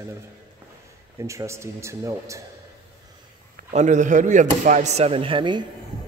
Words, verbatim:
Kind of interesting to note. Under the hood, we have the five seven Hemi.